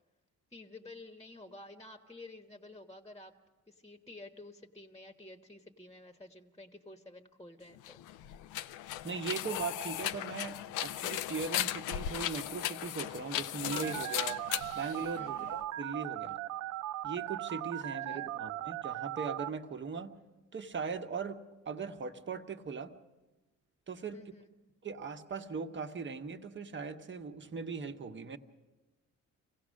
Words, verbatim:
Feasible नहीं होगा ना आपके लिए, रीजनेबल होगा अगर आप किसी टीयर टू सिटी में या टीयर थ्री सिटी में वैसा जिम ट्वेंटी फोर सेवन खोल रहे हैं तो। नहीं ये तो बात ठीक है, पर मैं एक्चुअली टीयर वन सिटी थोड़ी मेट्रो सिटी सोच रहा हूँ, जैसे मुंबई हो गया, बैंगलोर हो गया, दिल्ली हो गया, ये कुछ सिटीज़ हैं मेरे दिमाग में जहाँ पे अगर मैं खोलूँगा तो शायद, और अगर हॉटस्पॉट पे खोला तो फिर कि- हम्म। के आसपास लोग काफ़ी रहेंगे तो फिर शायद से वो उसमें भी हेल्प होगी। मैं